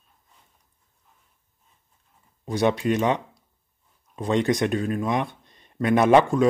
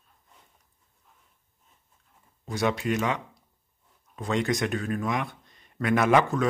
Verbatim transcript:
Vous appuyez là. Vous voyez que c'est devenu noir. Maintenant, la couleur